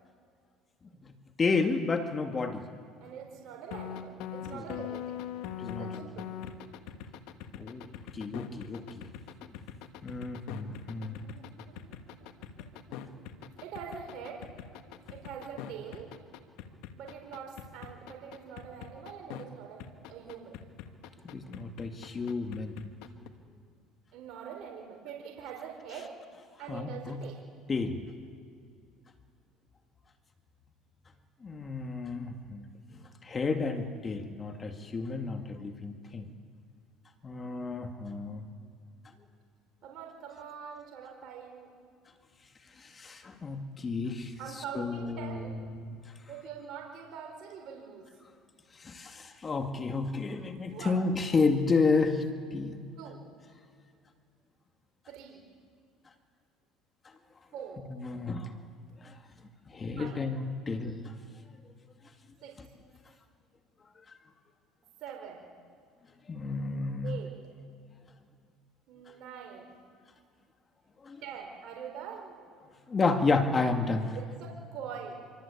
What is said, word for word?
Tail, but no body. And it's not an animal. It's not a living thing. It is not living. Okay, okay, okay. Mm-hmm. It has a head, it has a tail, but it not but it is not an animal and it is not a, a human. It is not a human. Not an animal, but it has a head and uh, it has a tail. Tail. Mm. Head and tail, not a human, not a living thing. Uh-huh. Come on, come on, chalo time. Okay, I'm so counting ten. If you will not give the answer, you will lose. Okay, okay, let me think. Head. Uh, Two. Three. Four. Mm. Head and tail. Six. Seven. Mm. Eight. Nine. Ten. Are you done? Yeah, yeah, I am done. It's a coin.